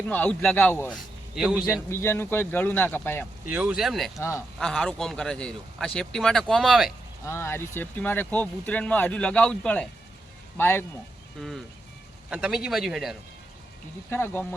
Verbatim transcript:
આવું જ લગાવવું હોય એવું છે, બીજાનું કોઈ ગળું ના કપાય એમ. એવું છે એમ ને? હા, આ સારું કામ કરે છે. આ સેફટી માટે કોમ આવે. હા, આ સેફટી માટે ખૂબ ઉતરેણમાં હજુ લગાવવું જ પડે બાઇકમાં. હમ અને તમે કઈ બાજુ હેડ્યા કીધું ખરા ગામમાં